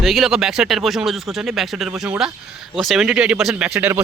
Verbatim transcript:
Vehicle ఒక back side tyre portion కూడా చూసుకోవచ్చండి. బ్యాక్ సైడ్ టైర్ పోర్షన్ కూడా ఒక seventy to eighty percent back side tyre